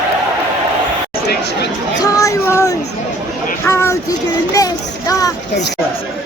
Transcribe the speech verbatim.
Tyrone, how did you miss that?